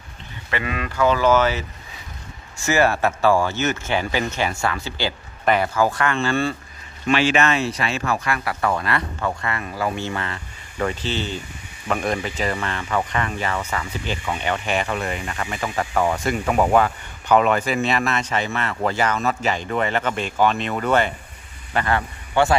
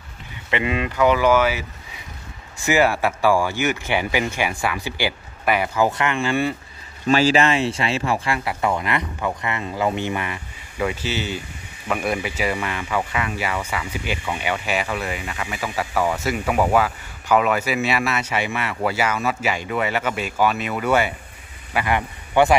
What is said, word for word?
เป็นเพาลอยเสื้อตัดต่อยืดแขนเป็นแขนสามสิบเอ็ดแต่เพาข้างนั้นไม่ได้ใช้เพาข้างตัดต่อนะเพาข้างเรามีมาโดยที่บังเอิญไปเจอมาเพาข้างยาวสามสิบเอ็ดของแอลแท้เขาเลยนะครับไม่ต้องตัดต่อซึ่งต้องบอกว่าเพาลอยเส้นนี้น่าใช้มากหัวยาวน็อตใหญ่ด้วยแล้วก็เบรกออนิวด้วยนะครับเพราะใส่